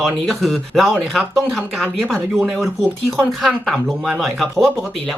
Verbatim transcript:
ตอนนี้ก็คือเราเนี่ยครับต้องทำการเลี้ยงปลาทะยูในอุณหภูมิที่ค่อนข้างต่ำลงมาหน่อยครับเพราะว่าปกติแล้ว